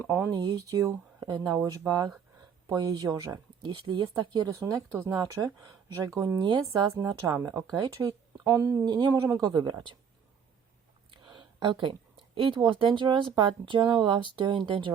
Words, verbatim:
On jeździł na łyżwach po jeziorze. Jeśli jest taki rysunek, to znaczy, że go nie zaznaczamy, ok? Czyli on, nie możemy go wybrać. Ok. It was dangerous, but Jonah loves doing dangerous